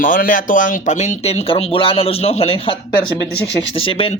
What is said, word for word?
Mauna na ato ang pamintin karong bulanan no, kaning hot per seventy-six sixty-seven.